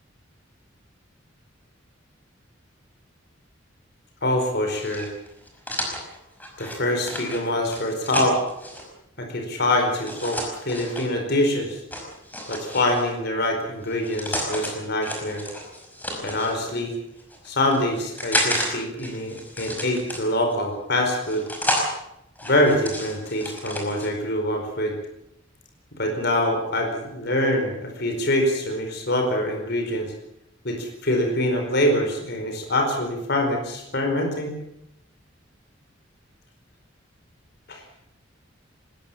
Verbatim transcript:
Oh, for sure. The first few months were tough. I kept trying to cook Filipino dishes, but finding the right ingredients was a nightmare. And honestly, some days I just ate in and ate the local fast food. Very different taste from what I grew up with. But now I've learned a few tricks to mix local ingredients with Filipino flavors, and it's actually fun experimenting.